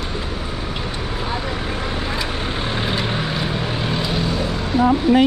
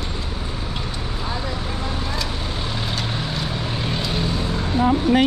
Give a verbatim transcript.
नाम नहीं